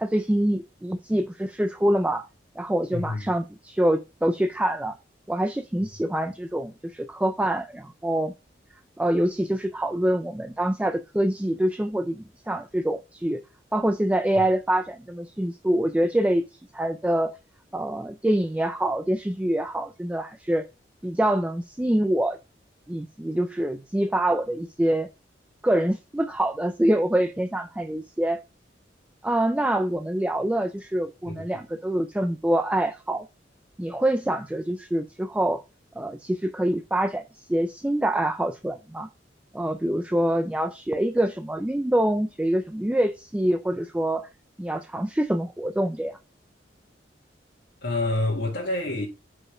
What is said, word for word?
它最新一一季不是试出了嘛，然后我就马嗯上就都去看了。我还是挺喜欢这种就是科幻，然后呃，尤其就是讨论我们当下的科技对生活的影响这种剧，包括现在 A I 的发展这么迅速，我觉得这类题材的呃电影也好，电视剧也好，真的还是比较能吸引我，以及就是激发我的一些个人思考的，所以我会偏向看这些。啊、那我们聊了，就是我们嗯两个都有这么多爱好，你会想着就是之后呃，其实可以发展一些新的爱好出来吗？呃，比如说你要学一个什么运动，学一个什么乐器，或者说你要尝试什么活动这样。呃，我大概